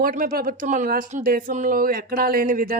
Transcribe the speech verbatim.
కూటమి ప్రభుత్వం మన రాష్ట్రం దేశంలో ఎక్కడా లేని విధంగా